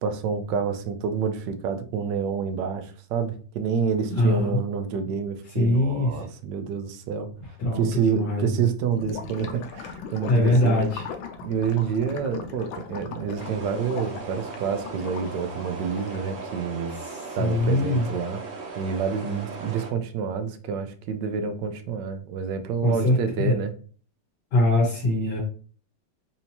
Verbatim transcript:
Passou um carro assim todo modificado com neon embaixo, sabe? Que nem eles tinham no, no videogame. Eu fiquei, Sim. nossa, meu Deus do céu. Top Preciso, demais. preciso ter um desse quando eu quando eu É crescer. verdade. E hoje em dia, pô, é, existem vários, vários clássicos aí do automobilismo, né? Que estavam presentes Sim, lá. E vários descontinuados que eu acho que deveriam continuar. O exemplo é o com Audi T T, certeza. né? Ah, sim, é.